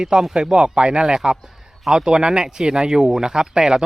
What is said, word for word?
ที่ต้อมเคยบอกไปนั่นแหละครับเอาตัวนั้นเนี่ยฉีดนะอยู่นะครับแต่เรา